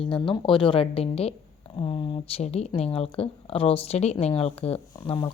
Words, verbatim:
ഇതിൽ നിന്നും ഒരു റെഡിൻ്റെ ചെടി നിങ്ങൾക്ക് റോസ് ചെടി നിങ്ങൾക്ക് നമ്മൾ